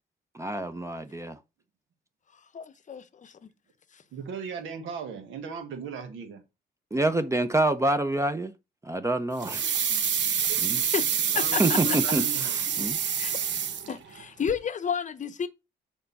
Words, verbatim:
I have no idea. Because you are Denkawe, and them up the Gula Giga. You could think how bad of you? I don't know. Hmm? Hmm? You just want to deceive.